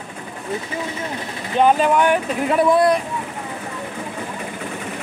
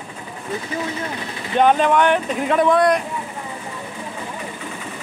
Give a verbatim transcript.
जाल ले वाले टिकरी खड़े वाले